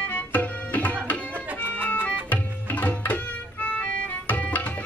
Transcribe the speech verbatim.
(no speech)